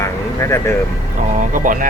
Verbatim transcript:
หลังน่าจะเดิมอ๋อก็เบาะหน้า